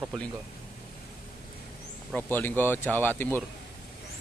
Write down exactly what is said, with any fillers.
Probolinggo Probolinggo Jawa Timur.